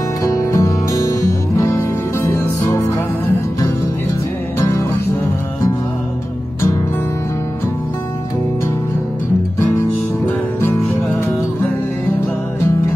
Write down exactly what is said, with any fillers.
(no speech)